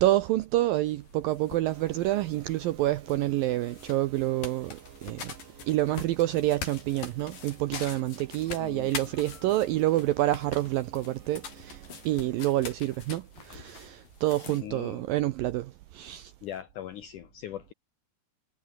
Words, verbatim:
todo junto, ahí poco a poco las verduras, incluso puedes ponerle choclo, eh, y lo más rico sería champiñones, ¿no? Un poquito de mantequilla y ahí lo fríes todo y luego preparas arroz blanco aparte y luego lo sirves, ¿no? Todo junto mm. en un plato. Ya, está buenísimo, sí, porque